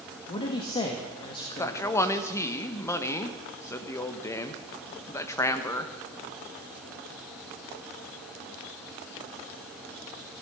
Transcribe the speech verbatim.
What did he say? Such a one is he, money, said the old dame, the tramper.